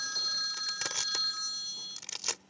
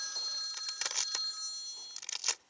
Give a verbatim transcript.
(no speech)